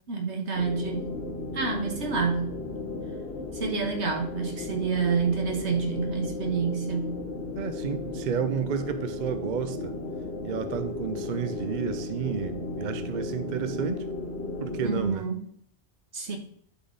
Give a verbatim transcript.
É verdade. Ah, mas sei lá. Seria legal. Acho que seria interessante a experiência. É, sim. Se é alguma coisa que a pessoa gosta e ela tá com condições de ir assim, e, e acho que vai ser interessante. Por que não, né? Uhum. Sim.